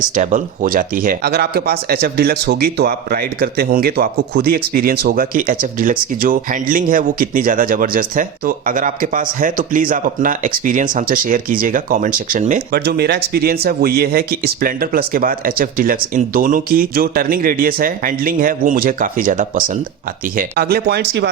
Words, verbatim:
Stable हो जाती है। अगर आपके पास एच एफ डीलक्स होगी तो आप राइड करते होंगे तो आपको खुद ही एक्सपीरियंस होगा कि एच एफ डीलक्स की जो हैंडलिंग है वो कितनी ज्यादा जबरदस्त है। तो अगर आपके पास है तो प्लीज आप अपना एक्सपीरियंस हमसे शेयर कीजिएगा कमेंट सेक्शन में। बट जो मेरा एक्सपीरियंस है वो ये है कि स्प्लेंडर प्लस के बाद एच एफ डीलक्स, इन दोनों की जो टर्निंग रेडियस है, हैंडलिंग है, वो मुझे काफी ज्यादा पसंद आती है। अगले पॉइंट्स की बात